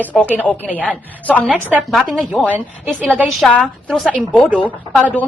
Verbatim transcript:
okay na okay na yan. So, ang next step natin ngayon is ilagay siya through sa Embodo para doon